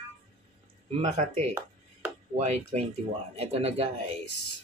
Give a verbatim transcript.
Makati Y twenty-one. Ito na guys.